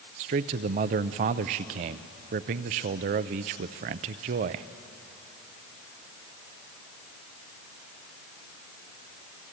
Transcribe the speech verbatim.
Straight to the mother and father she came, gripping the shoulder of each with frantic joy.